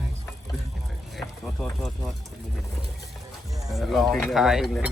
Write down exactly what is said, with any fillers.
โทษโทษโทษโทษลองขาย